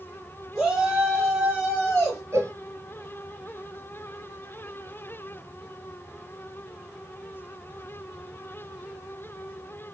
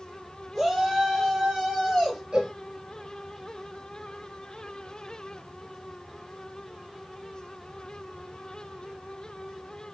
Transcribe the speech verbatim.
(no speech)